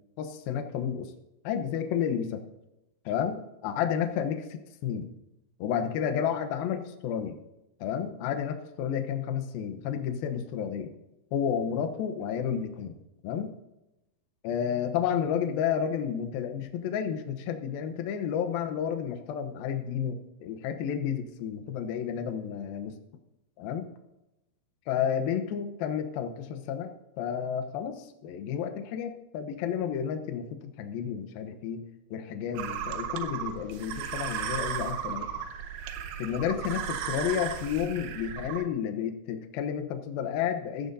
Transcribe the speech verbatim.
تخصص هناك طبيب اسره عادي زي كل اللي بيسافر. تمام. قعد هناك في امريكا ست سنين، وبعد كده جاله عقد عمل في استراليا. تمام. قعد هناك في استراليا كام خمس سنين، خد الجنسيه الاستراليه هو ومراته وعياله الاثنين. تمام. آه طبعا الراجل ده راجل متدين، مش متدين مش متشدد يعني، متدين اللي هو بمعنى اللي هو راجل محترم عارف دينه، الحاجات اللي هي البيزكس المفروض عند اي بني ادم مسلم. تمام. فبنته تمت تلتاشر سنه، فخلاص جه وقت الحجاب، فبيكلمها بيقول لها انت المفروض تتحجبي ومش عارف ايه والحجاب كله بيبقى بيشوف طبعا من غير اي عقل. في المدارس هناك في استراليا في يوم بيتعمل بتتكلم انت بتفضل قاعد باي